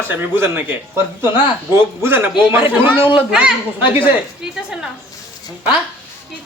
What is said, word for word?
আমি বুঝান না কে পর দিত না বউ বুঝান না বউ মানে কি সে হ্যাঁ